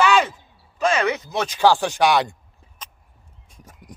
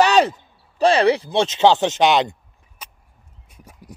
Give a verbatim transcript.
Tady, to je, víš, močka sršáň.